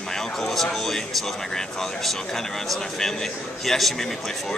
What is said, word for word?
My uncle was a goalie, so was my grandfather, so it kind of runs in our family. He actually made me play forward.